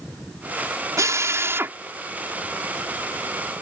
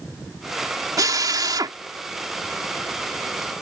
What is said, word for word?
(no speech)